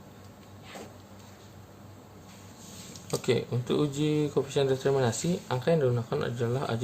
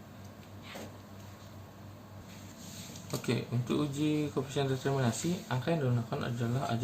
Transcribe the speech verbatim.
Oke, untuk uji koefisien determinasi, angka yang digunakan adalah